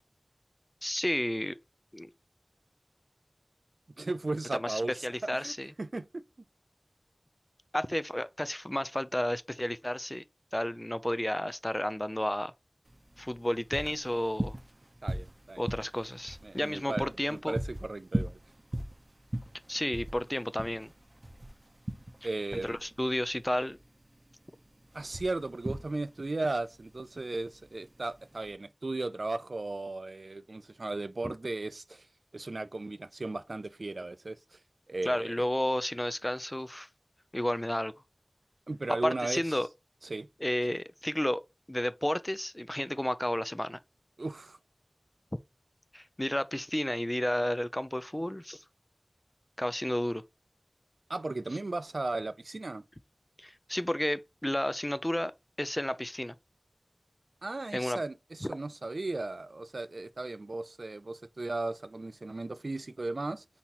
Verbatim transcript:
Sí, ¿Qué fue falta esa más pausa? especializarse. Hace fa- casi f- más falta especializarse. Tal, no podría estar andando a fútbol y tenis o Está bien, está bien. otras cosas. Me, Ya me mismo por pare- me tiempo, parece correcto igual. sí, por tiempo también. Eh, Entre los estudios y tal, ah, cierto, porque vos también estudiás, entonces eh, está, está bien, estudio, trabajo, eh, ¿cómo se llama? Deporte es, es una combinación bastante fiera a veces. claro, y Eh, luego si no descanso, uf, igual me da algo. pero alguna Aparte, vez, siendo sí, sí. eh, ciclo de deportes, imagínate cómo acabo la semana. Uf, De ir a la piscina y de ir al campo de fútbol, uf, acaba siendo duro. ah, porque también vas a la piscina. Sí, porque la asignatura es en la piscina, Ah, en una... esa, eso no sabía. O sea, eh, está bien, vos, eh, vos estudiabas acondicionamiento físico y demás,